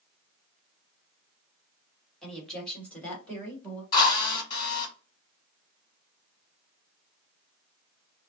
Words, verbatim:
Any objections to that theory, board?